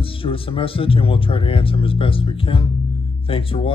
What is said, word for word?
Stuart's a message, and we'll try to answer them as best we can. Thanks for watching.